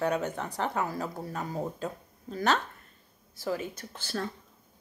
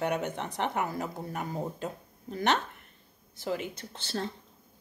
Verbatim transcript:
ነበረ በዛን ሰዓት አሁን ነው ቡና የምወደው እና ሶሪ ትኩስ ነው